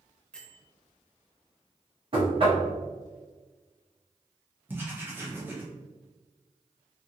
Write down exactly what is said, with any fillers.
(no speech)